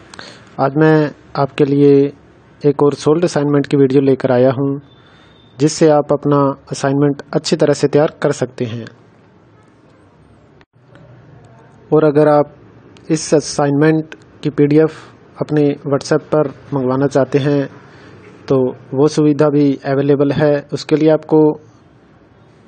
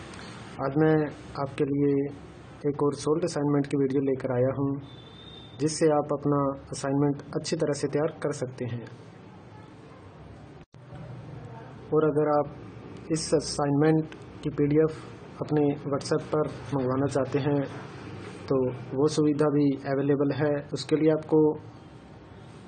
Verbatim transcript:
आज मैं आपके लिए एक और सोल्ड असाइनमेंट की वीडियो लेकर आया हूं, जिससे आप अपना असाइनमेंट अच्छी तरह से तैयार कर सकते हैं। और अगर आप इस असाइनमेंट की पीडीएफ अपने व्हाट्सएप पर मंगवाना चाहते हैं तो वो सुविधा भी अवेलेबल है। उसके लिए आपको